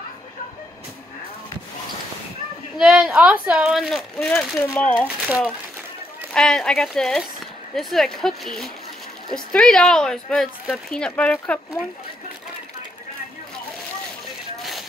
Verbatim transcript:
Then also, and we went to the mall, so, and I got this. This is a cookie. It was three dollars, but it's the peanut butter cup one.